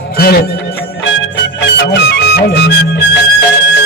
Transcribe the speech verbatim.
Hold it. Hold it. Hold it.